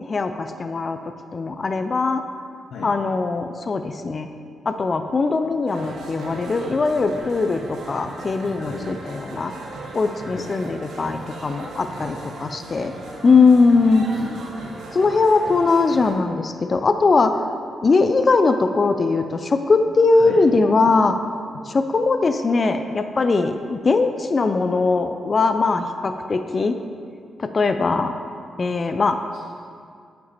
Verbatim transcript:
部屋を貸してもらう時ともあれば、はい、あのそうですね、あとはコンドミニアムって呼ばれるいわゆるプールとか警備員のついたようなお家に住んでいる場合とかもあったりとかして、うーんその辺は東南アジアなんですけど、あとは家以外のところでいうと食っていう意味では、はい、食もですねやっぱり現地のものはまあ比較的例えば、えー、まあ